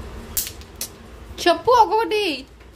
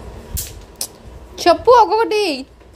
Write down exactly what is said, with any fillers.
చెప్పు ఒకటి